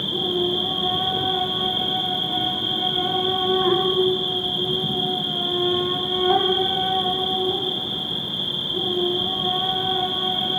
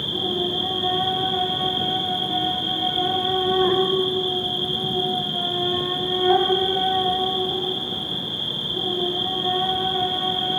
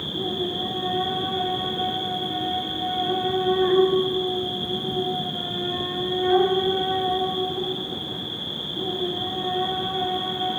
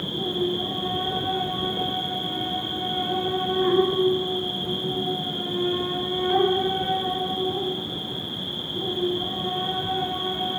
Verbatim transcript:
(no speech)